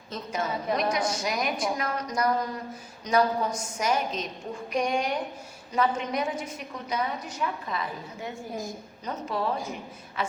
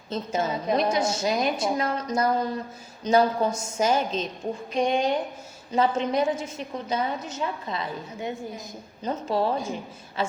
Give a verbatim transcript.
Então, muita gente não, não, não consegue porque na primeira dificuldade já cai. Desiste. Não pode. Às